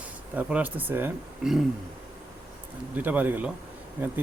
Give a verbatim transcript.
তারপর আসতেছে দুইটা বাড়ি গেল, এখানে